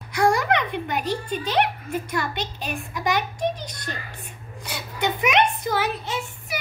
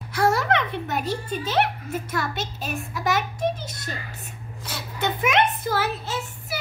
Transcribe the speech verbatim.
Hello everybody, today the topic is about titty shapes. The first one is